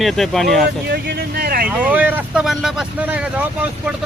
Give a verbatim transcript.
येतंय पाणी असं नियोजन नाही राहिलं. रस्ता बांधल्यापासून नाही का जेव्हा पाऊस पडतो